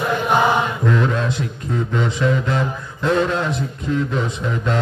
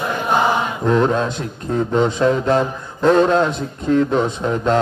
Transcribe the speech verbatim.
ওরা শিক্ষিত শয়তান, ওরা শিক্ষিত শয়তান।